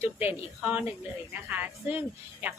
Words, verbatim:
จุดเด่นอีกข้อหนึ่งเลยนะคะซึ่งอยาก